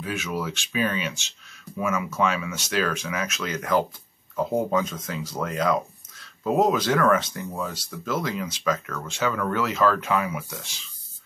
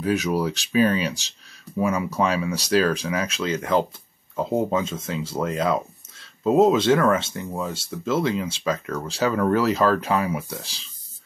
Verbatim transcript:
visual experience when I'm climbing the stairs, and actually it helped a whole bunch of things lay out. But what was interesting was the building inspector was having a really hard time with this.